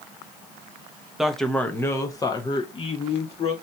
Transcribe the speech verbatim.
Doctor Martineau thought her evening throat